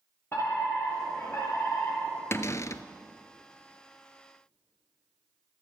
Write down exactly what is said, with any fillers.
(no speech)